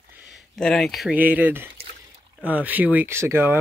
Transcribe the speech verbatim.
that I created a few weeks ago.